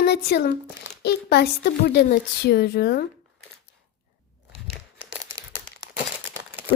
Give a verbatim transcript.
Açalım. İlk başta buradan açıyorum.